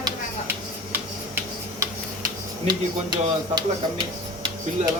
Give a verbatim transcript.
இன்னைக்கு கொஞ்சம் சப்ளை கம்மி, பில்லு எல்லாம்